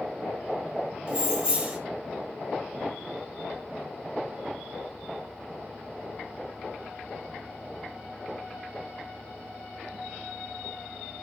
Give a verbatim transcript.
(no speech)